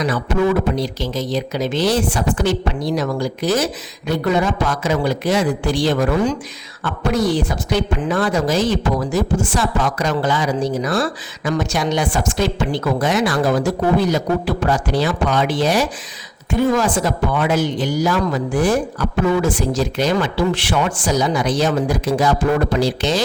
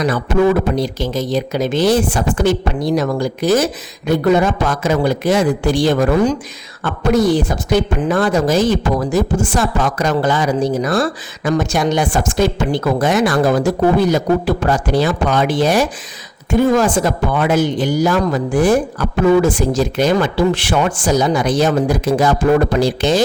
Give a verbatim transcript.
நான் அப்லோடு பண்ணியிருக்கேங்க. ஏற்கனவே சப்ஸ்கிரைப் பண்ணினவங்களுக்கு, ரெகுலராக பார்க்குறவங்களுக்கு அது தெரிய வரும். அப்படி சப்ஸ்கிரைப் பண்ணாதவங்க இப்போ வந்து புதுசாக பார்க்குறவங்களா இருந்தீங்கன்னா நம்ம சேனலை சப்ஸ்கிரைப் பண்ணிக்கோங்க. நாங்கள் வந்து கோவிலில் கூட்டு பிரார்த்தனையாக பாடிய திருவாசக பாடல் எல்லாம் வந்து அப்லோடு செஞ்சுருக்கிறேன். மற்றும் ஷார்ட்ஸ் எல்லாம் நிறையா வந்திருக்குங்க, அப்லோடு பண்ணியிருக்கேன்.